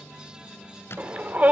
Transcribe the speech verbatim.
(no speech)